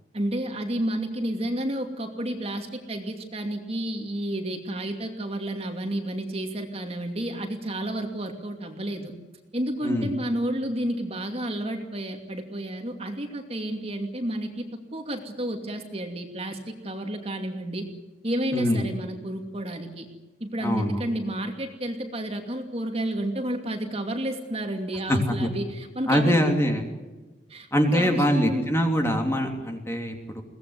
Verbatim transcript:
అంటే అది మనకి నిజంగానే ఒకప్పుడు ఈ ప్లాస్టిక్ తగ్గించటానికి ఈ ఇది కాగిత కవర్లని అవని ఇవని చేశారు కానివ్వండి. అది చాలా వరకు వర్కౌట్ అవ్వలేదు. ఎందుకు అంటే హ్మ్. మనోళ్ళు దీనికి బాగా అలవాటు పోయా పడిపోయారు. అదే కాక ఏంటి అంటే మనకి తక్కువ ఖర్చుతో వచ్చేస్తాయండి. ఈ ప్లాస్టిక్ కవర్లు కానివ్వండి, ఏవైనా హ్మ్. సరే మనం కొనుక్కోవడానికి. ఇప్పుడు అవును. అంతెందుకండి మార్కెట్‌కెళ్తే పది రకాల కూరగాయలు కొంటే వాళ్ళు పది కవర్లు ఇస్తున్నారండి. అవసలవి మనకు అదే. అవసరం అదే. అంటే మనకు అవసరం వాళ్ళిచ్చినా గూడా మన అంటే ఇప్పుడు